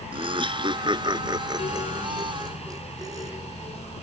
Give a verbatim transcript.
(no speech)